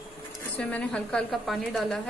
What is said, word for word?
इसमें मैंने हल्का हल्का पानी डाला है।